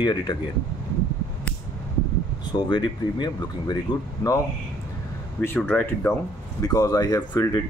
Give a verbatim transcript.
clear it again. So very premium, looking very good. Now we should write it down because I have filled it